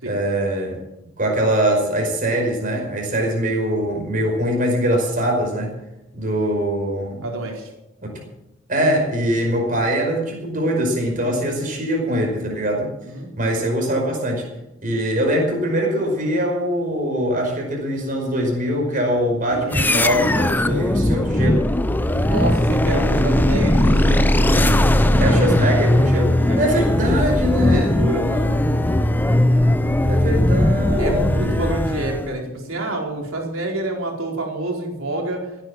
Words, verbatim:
É, com aquelas as séries, né? As séries meio, meio ruins, mas engraçadas, né? Do. Adam West. É, e meu pai era tipo doido, assim, então assim, eu assistia com ele, tá ligado? Uhum. Mas eu gostava bastante. E eu lembro que o primeiro que eu vi é o. Acho que é aquele do início dos anos dois mil, que é o Batman nove do Senhor do Gelo. É a Schwarzenegger no gelo. É verdade, né? É verdade. E é muito bagulho de época, né? Tipo assim, ah, o Schwarzenegger é um ator famoso em voga.